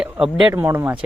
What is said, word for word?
Update મોડમાં છે.